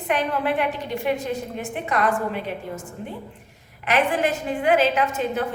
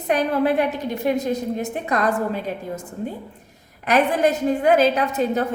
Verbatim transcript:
Sine omega టీకి differentiation చేస్తే cause omega tea వస్తుంది. Acceleration is the rate of change of